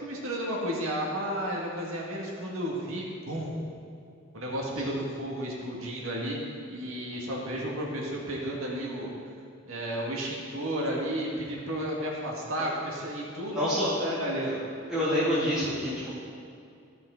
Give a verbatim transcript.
Misturando uma coisinha a mais, uma coisinha a menos, quando eu vi, bum, o negócio pegando fogo, explodindo ali, e só vejo o professor pegando ali o, é, o extintor ali, pedindo pra eu me afastar, comecei, e tudo. Nossa, é, velho, eu lembro disso, que, tipo,